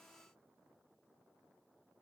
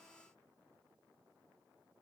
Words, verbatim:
(no speech)